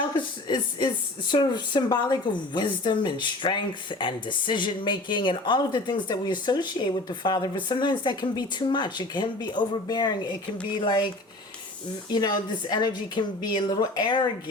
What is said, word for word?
Is, is, is sort of symbolic of wisdom and strength and decision making and all of the things that we associate with the Father, but sometimes that can be too much. It can be overbearing. It can be like, you know, this energy can be a little arrogant.